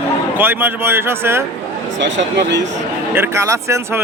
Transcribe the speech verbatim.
কয় মাস বয়স আছে? ছয় সাত মাস। এর কালার চেঞ্জ হবে